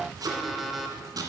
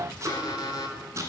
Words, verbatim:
(no speech)